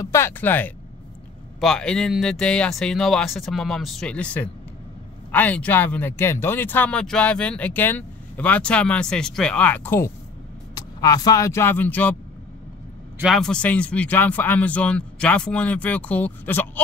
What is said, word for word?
the backlight. But in the end of the day, I said, you know what? I said to my mum straight, listen, I ain't driving again. The only time I'm driving again, if I turn around and say straight, alright, cool. I found a driving job, driving for Sainsbury's, driving for Amazon, driving for one in a vehicle. There's an